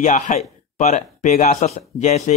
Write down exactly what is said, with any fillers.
या है, पर पेगासस जैसे